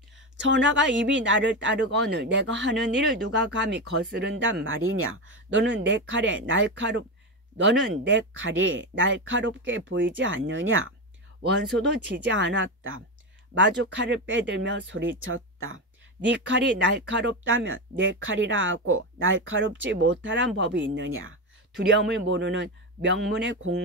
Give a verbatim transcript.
전하가 입이 나를 따르거늘 내가 하는 일을 누가 감히 거스른단 말이냐. 너는 내 칼에 날카롭 너는 내 칼이 날카롭게 보이지 않느냐. 원소도 지지 않았다. 마주 칼을 빼들며 소리쳤다. 네 칼이 날카롭다면 내 칼이라 하고 날카롭지 못하란 법이 있느냐. 두려움을 모르는 명문의 공